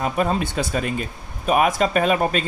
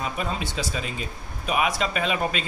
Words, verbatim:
यहाँ पर हम डिस्कस करेंगे। तो आज का पहला टॉपिक